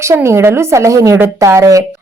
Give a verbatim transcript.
ನೀಡಲು ಸಲಹೆ ನೀಡುತ್ತಾರೆ.